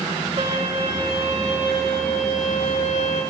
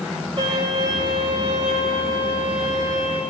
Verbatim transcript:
(no speech)